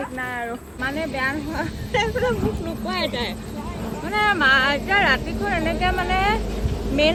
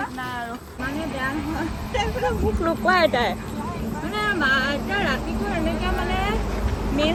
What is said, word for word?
নাই আৰু মানে বেয়া নহয় ভোক লুকুৱাই তাই মানে এতিয়া ৰাতিটো এনেকৈ মানে মেইন